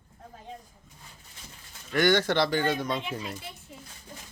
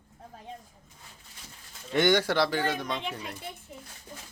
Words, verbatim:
এই যে দেখছো রাব্বির কাছে মাংস নাই।